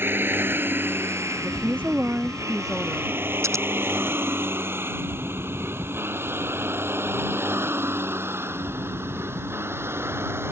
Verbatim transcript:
If he's alive, he's alive.